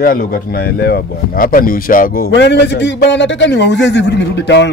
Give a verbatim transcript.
Ya lugha tunaelewa bwana. Hapa ni ushago. Bwana nimesikia bwana nataka niwauzie hizi vitu nirudi town.